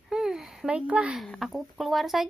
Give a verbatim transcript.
Hmm, baiklah, aku keluar saja.